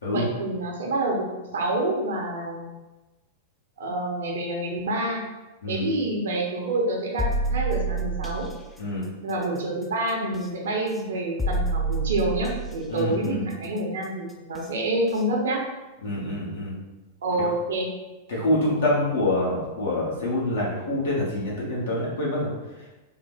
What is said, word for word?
Vậy Ừ. thì nó sẽ bắt đầu ngày thứ sáu và ờ, ngày về là ngày thứ ba. Thế Ừ. thì vé của tôi tớ sẽ đặt hai giờ sáng thứ sáu, Ừ. và buổi chiều thứ ba thì mình sẽ bay về tầm khoảng buổi chiều nhá, để Ừ. tối Ừ. mình hạ cánh ở Việt Nam thì nó sẽ không gấp nhá. Ừ. Ừ. Ừ. cái Ok. cái khu trung tâm của của Seoul là cái khu tên là gì nhỉ, tự nhiên tớ lại quên mất rồi.